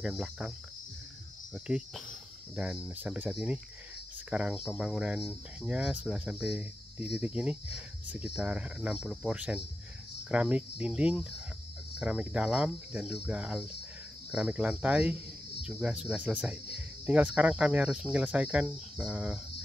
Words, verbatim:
bagian belakang. Oke, dan sampai saat ini sekarang pembangunannya sudah sampai di titik ini sekitar enam puluh persen. Keramik dinding, keramik dalam, dan juga keramik lantai juga sudah selesai. Tinggal sekarang kami harus menyelesaikan uh,